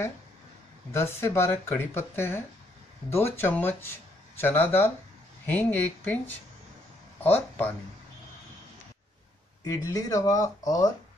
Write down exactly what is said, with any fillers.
है, दस से बारह कड़ी पत्ते हैं, दो चम्मच चना दाल, हींग एक पिंच और पानी। इडली रवा और